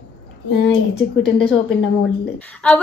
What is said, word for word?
ഈച്ചക്കൂട്ടന്റെ ഷോപ്പിന്റെ മുകളില്.